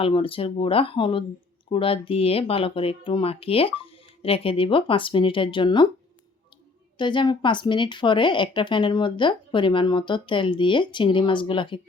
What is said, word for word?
লাল মরিচের গুঁড়া, হলুদ গুঁড়া দিয়ে ভালো করে একটু মাখিয়ে রেখে দিব পাঁচ মিনিটের জন্য। তো এই যে আমি পাঁচ মিনিট পরে একটা প্যানের মধ্যে পরিমাণ মতো তেল দিয়ে চিংড়ি মাছগুলোকে